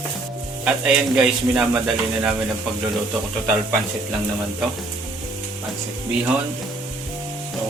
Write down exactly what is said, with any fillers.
At ayan guys, minamadali na namin ang pagluluto ko. Total pansit lang naman to. Pansit bihon. So